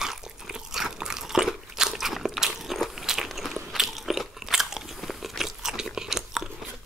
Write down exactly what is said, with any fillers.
(no speech)